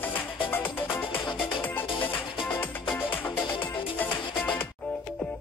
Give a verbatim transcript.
(no speech)